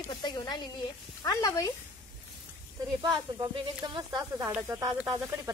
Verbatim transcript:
पत्ता घेऊन आलेली आहे. आणला बाई. तर हे पहा पापडी एकदम मस्त असं झाडाचा ताजा ताजा कढीपत्ता